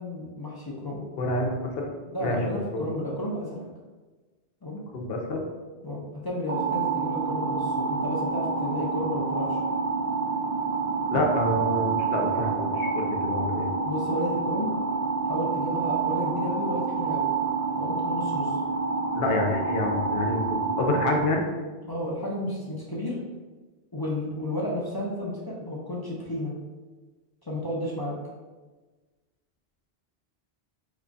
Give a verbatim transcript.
محشي كرنب. وانا عارف مثلا لا لا، ريش خلينا في مفروم. الكرنب، لا الكرنب اسهل حاجه. اه. كرنب اسهل. اه، هتعمل ايه؟ بس هتنزل تجيب لك كرنب بالسوق، انت بس بتعرف تلاقي كرنب ولا ما بتعرفش؟ لا آه مش لا بصراحة ما اعرفش، قول لي كده بعمل ايه. بص، ورقه الكرنب حاول تجيبها ولا كبيره قوي ولا تخينه قوي، تمام؟ تكون نص نص. لا يعني ايه يعني يعني إيه بالظبط؟ قصدك الحجم يعني؟ اه، الحجم مش مش كبير، وال... والورقه نفسها اللي انت تمسكها ما تكونش تخينه عشان ما تقعدش معاك.